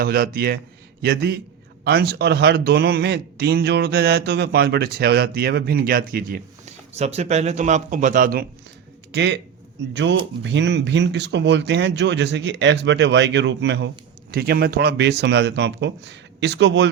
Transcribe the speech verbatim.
हो जाती है। यदि अंश और हर दोनों में तीन जोड़ दिया जाए तो वह पाँच बटे छः हो जाती है। वह भिन्न ज्ञात कीजिए। सबसे पहले तो मैं आपको बता दूं कि जो भिन्न भिन्न किसको बोलते हैं, जो जैसे कि एक्स बटे वाई के रूप में हो। ठीक है, मैं थोड़ा बेस समझा देता हूँ आपको। इसको बोल